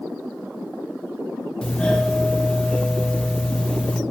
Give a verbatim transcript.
(no speech)